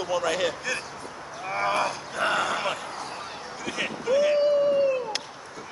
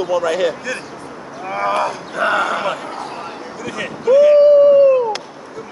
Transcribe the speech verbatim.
One right here. Get it. Ah, ah. Good hit. Good hit.